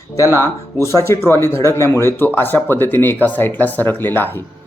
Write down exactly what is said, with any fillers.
त्याला उसाची ट्रॉली धडकल्यामुळे तो अशा पद्धतीने एका साईडला सरकलेला आहे।